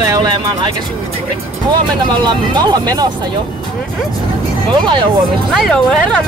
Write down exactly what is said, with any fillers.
tulee olemaan aika suuri. Huomenna me ollaan, me ollaan menossa jo. Mm-hmm. Me ollaan jo huomissa. Mä joudun herran